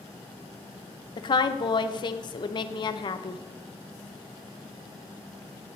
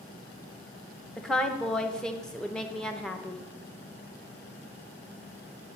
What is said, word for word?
The kind boy thinks it would make me unhappy.